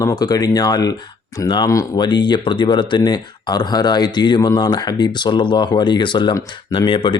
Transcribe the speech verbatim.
നമുക്ക് കഴിഞ്ഞാൽ നാം വലിയ പ്രതിഫലത്തിന് അർഹരായി തീരുമെന്നാണ് ഹബീബ് സല്ലല്ലാഹു അലൈഹി വസല്ലം നമ്മെ പഠിപ്പിക്കുന്നത്.